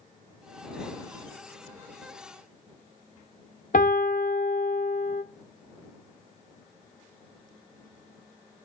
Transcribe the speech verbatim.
(no speech)